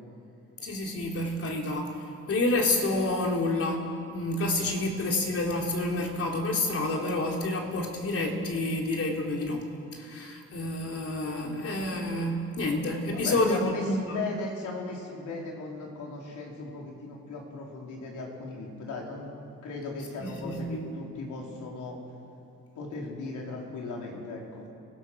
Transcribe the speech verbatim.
Sì, sì, sì, per carità. Per il resto nulla. Mm, Classici V I P che si vedono al supermercato per strada, però altri rapporti diretti direi proprio di no. Eh, eh, niente, Vabbè, siamo episodio. messi bene, siamo messi bene con conoscenze un pochettino più approfondite di alcuni V I P. Dai, non credo che Sì, siano sì, cose che sì. tutti possono poter dire tranquillamente, ecco.